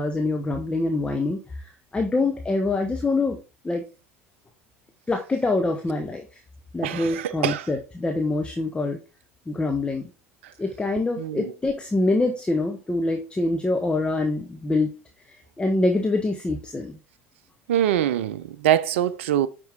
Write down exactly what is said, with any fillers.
and you're grumbling and whining. I don't ever, I just want to like pluck it out of my life. That whole concept, that emotion called grumbling. It kind of, Mm. it takes minutes, you know, to like change your aura and build, and negativity seeps in. Hmm, that's so true.